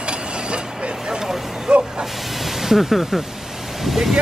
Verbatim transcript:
Go.